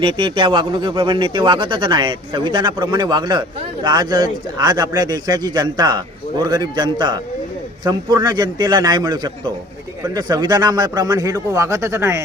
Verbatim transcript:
नेते त्या वागणुकीप्रमाणे नेते वागतच नाहीत. संविधानाप्रमाणे वागलं तर आज आज आपल्या देशाची जनता, गोरगरीब जनता, संपूर्ण जनतेला न्याय मिळू शकतो. पण ते संविधानाप्रमाणे हे लोक वागतच नाही.